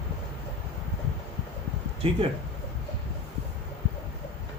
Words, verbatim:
ठीक है।